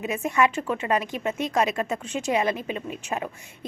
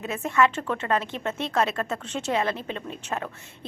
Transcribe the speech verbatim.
ఎగరేసి హ్యాట్రిక్ కొట్టడానికి ప్రతి కార్యకర్త కృషి చేయాలని పిలుపునిచ్చారు.